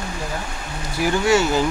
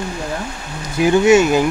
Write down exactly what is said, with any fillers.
చెరువే